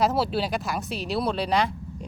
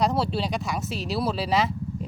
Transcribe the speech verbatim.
ทั้งหมดอยู่ในกระถางสี่นิ้วหมดเลยนะ